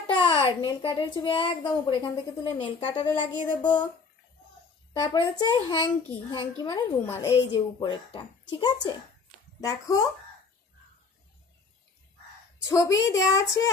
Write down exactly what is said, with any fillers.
কাটার, nail কাটারের ছবি একদম উপরে, এখান থেকে তুলে নেল কাটারে লাগিয়ে দেব। তারপরে হচ্ছে হ্যাঙ্কি, হ্যাঙ্কি মানে রুমাল, এই যে উপরেরটা, ঠিক আছে। দেখো ছবি দেওয়া আছে।